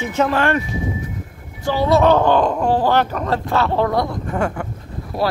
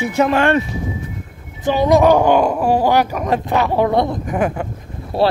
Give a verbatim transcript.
弟兄们，走喽！我赶快跑了。